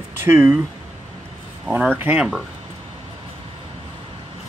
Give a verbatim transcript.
two on our camber.